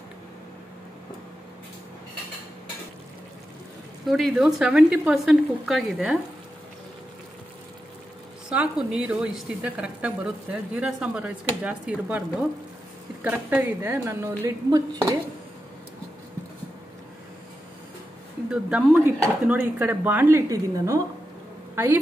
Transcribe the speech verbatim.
ನೋಡಿ, ಇದು seventy percent cook ಆಗಿದೆ. ಸಾಕು, ನೀರು ಇಷ್ಟಿದ್ದ ಕರೆಕ್ಟಾಗಿ ಬರುತ್ತೆ. ಜೀರಾ ಸಾಂಬಾರು ರೈಸ್ಗೆ ಜಾಸ್ತಿ ಇರಬಾರ್ದು. ಇದು ಕರೆಕ್ಟಾಗಿದೆ. ನಾನು ಲಿಡ್ ಮುಚ್ಚಿ ಇದು ದಮ್ಮಿಗೆ ಇಟ್ಬಿಡ್ತೀನಿ. ನೋಡಿ, ಈ ಕಡೆ ಬಾಣಲೆ ಇಟ್ಟಿದ್ದೀನಿ ನಾನು. ಐ